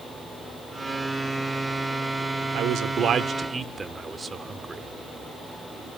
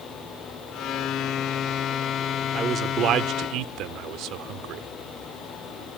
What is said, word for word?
I was obliged to eat them. I was so hungry.